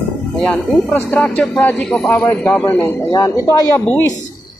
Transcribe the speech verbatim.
Ayan, infrastructure project of our government. Ayan, ito ay uh, buwis